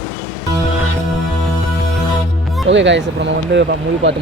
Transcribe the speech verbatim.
okay guys, இப்போ நம்ம வந்து மூவி பார்த்து